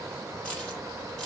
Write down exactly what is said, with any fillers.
(no speech)